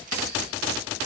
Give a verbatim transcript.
(no speech)